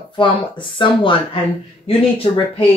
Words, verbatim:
from someone and you need to repay